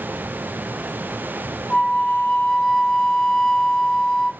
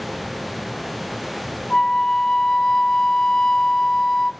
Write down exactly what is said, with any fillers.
(no speech)